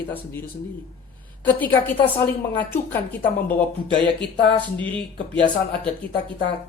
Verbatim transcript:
kita sendiri-sendiri. Ketika kita saling mengacukan, kita membawa budaya kita sendiri, kebiasaan adat kita, kita